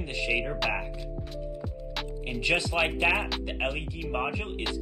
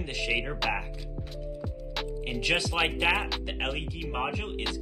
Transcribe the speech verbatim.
the shader back. And just like that, the L E D module is